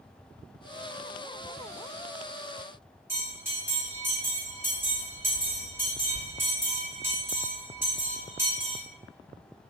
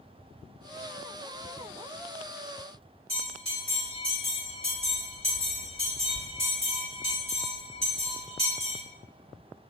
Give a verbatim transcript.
(no speech)